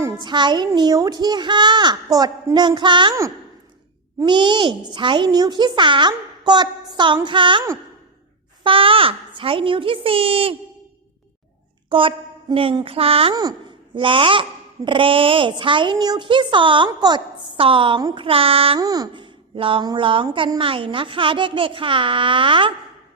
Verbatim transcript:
ใช้นิ้วที่ห้ากดหนึ่งครั้งมีใช้นิ้วที่สามกดสองครั้งฟ้าใช้นิ้วที่สี่กดหนึ่งครั้งและเรใช้นิ้วที่สองกดสองครั้งลองร้องกันใหม่นะคะเด็กๆค่ะ